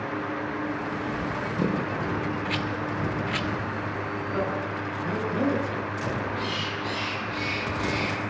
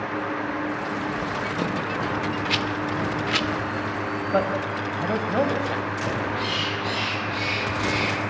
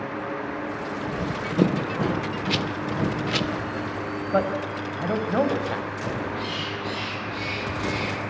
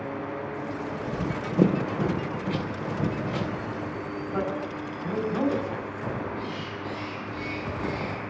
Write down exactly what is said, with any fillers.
But I don't know.